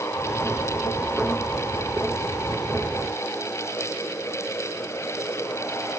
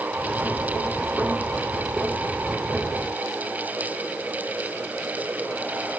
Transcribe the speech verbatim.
(no speech)